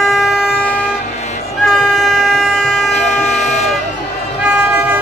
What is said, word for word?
(no speech)